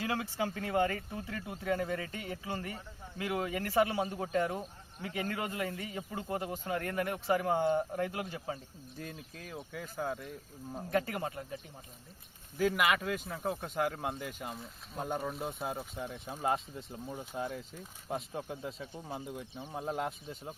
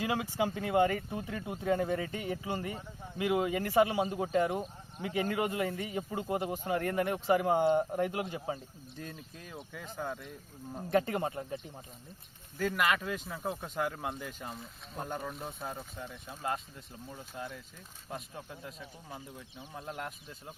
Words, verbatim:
Genomics company వారి two three two three అనే variety ఎట్లుంది, మీరు ఎన్నిసార్లు మందు కొట్టారు, మీకు ఎన్ని రోజులైంది, ఎప్పుడు కోతకు వస్తున్నారు ఏందనేది ఒకసారి మా రైతులకు చెప్పండి. దీనికి ఒకేసారి గట్టిగా మాట్లాడండి గట్టిగా మాట్లాడండి దీన్ని నాటు వేసినాక ఒకసారి మందు వేసాము, మళ్ళీ రెండోసారి ఒకసారి వేసాము, లాస్ట్ దశలో మూడోసారి వేసి ఫస్ట్ ఒక దశకు మందు కొట్టినాము, మళ్ళీ లాస్ట్ దశలో